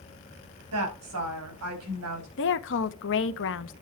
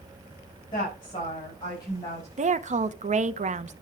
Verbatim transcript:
That, sire, I cannot. They are called grey ground.